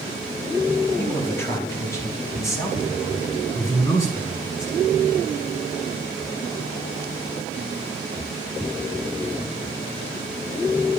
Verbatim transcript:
People have tried pitching and selling who knows them.